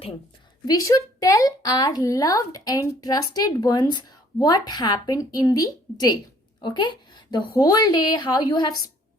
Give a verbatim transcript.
thing. We should tell our loved and trusted ones what happened in the day. Okay, the whole day, how you have